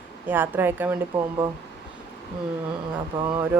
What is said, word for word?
യാത്ര അയക്കാൻ വേണ്ടി പോകുമ്പോൾ അപ്പോൾ ഒരു